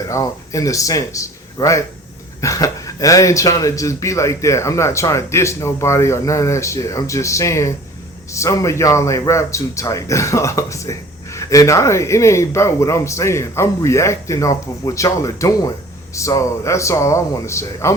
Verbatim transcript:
in a sense, right? And I ain't trying to just be like that. I'm not trying to diss nobody or none of that shit. I'm just saying some of y'all ain't rap too tight. That's all I'm saying. And I ain't, it ain't about what I'm saying. I'm reacting off of what y'all are doing. So that's all I want to say. I'm